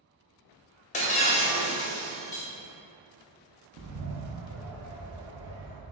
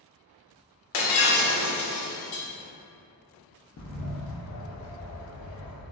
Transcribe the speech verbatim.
(no speech)